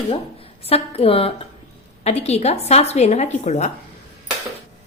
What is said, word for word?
ಈಗ ಸಕ್ ಅದಕ್ಕೀಗ ಸಾಸಿವೆಯನ್ನು ಹಾಕಿಕೊಳ್ಳುವ.